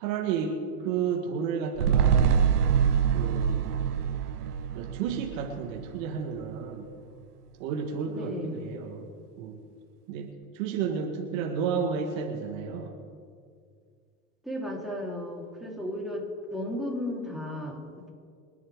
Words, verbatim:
차라리 그 돈을 갖다가 그 주식 같은 데 투자하면은 오히려 좋을 것 같기도 해요. 근데 주식은 좀 특별한 노하우가 있어야 되잖아요. 네, 맞아요. 그래서 오히려 원금 다